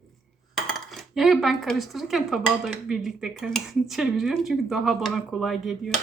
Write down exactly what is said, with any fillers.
Yani ben karıştırırken tabağı da birlikte çeviriyorum çünkü daha bana kolay geliyor.